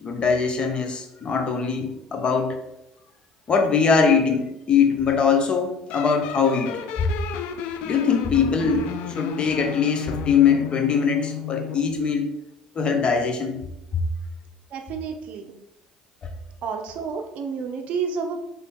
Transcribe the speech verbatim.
Good digestion is not only about what we are eating, eat, but also about how we eat. Do you think people should take at least fifteen min- twenty minutes for each meal to help digestion? Definitely. Also, immunity is our